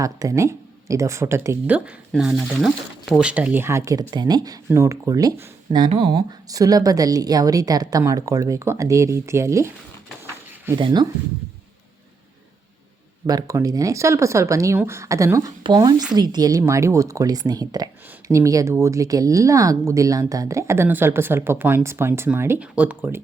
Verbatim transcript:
ಹಾಕ್ತೇನೆ. ಇದರ ಫೋಟೋ ತೆಗೆದು ನಾನು ಅದನ್ನು ಪೋಸ್ಟಲ್ಲಿ ಹಾಕಿರ್ತೇನೆ, ನೋಡ್ಕೊಳ್ಳಿ. ನಾನು ಸುಲಭದಲ್ಲಿ ಯಾವ ರೀತಿ ಅರ್ಥ ಮಾಡ್ಕೊಳ್ಬೇಕು ಅದೇ ರೀತಿಯಲ್ಲಿ ಇದನ್ನು ಬರ್ಕೊಂಡಿದ್ದೇನೆ. ಸ್ವಲ್ಪ ಸ್ವಲ್ಪ ನೀವು ಅದನ್ನು ಪಾಯಿಂಟ್ಸ್ ರೀತಿಯಲ್ಲಿ ಮಾಡಿ ಓದ್ಕೊಳ್ಳಿ ಸ್ನೇಹಿತರೆ. ನಿಮಗೆ ಅದು ಓದಲಿಕ್ಕೆ ಎಲ್ಲ ಆಗೋದಿಲ್ಲ ಅಂತ ಆದರೆ ಅದನ್ನು ಸ್ವಲ್ಪ ಸ್ವಲ್ಪ ಪಾಯಿಂಟ್ಸ್ ಪಾಯಿಂಟ್ಸ್ ಮಾಡಿ ಓದ್ಕೊಳ್ಳಿ.